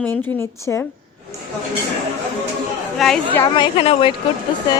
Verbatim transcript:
Entry নিচ্ছে। Guys জামা এখানে ওয়েট করতেছে।